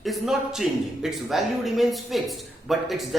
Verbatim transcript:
is not changing. Its value remains fixed, but its